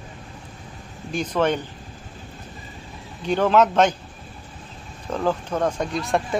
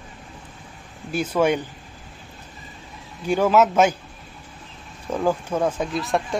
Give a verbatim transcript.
D soil गिरो मत भाई, चलो थोड़ा सा गिर सकते